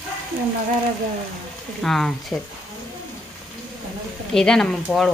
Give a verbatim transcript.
ஆ சரி இதான் நம்ம போடுவோம்.